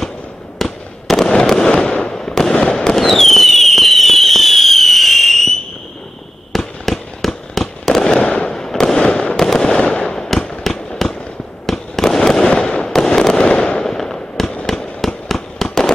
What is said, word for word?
(no speech)